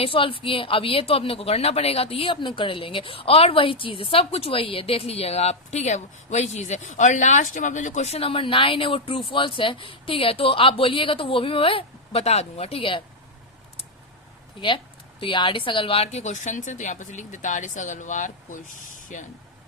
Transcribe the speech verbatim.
Solve किए, अब ये तो अपने को करना पड़ेगा, तो ये अपने कर लेंगे। और वही चीज है, सब कुछ वही है, देख लीजिएगा आप, ठीक है, वही चीज है। और लास्ट में अपना जो क्वेश्चन नंबर नाइन है वो ट्रू फॉल्स है, ठीक है, तो आप बोलिएगा तो वो भी मैं बता दूंगा, ठीक है, ठीक है। तो ये आर एस अग्रवाल के क्वेश्चन है, तो यहाँ पे से लिख देता आर एस अग्रवाल क्वेश्चन,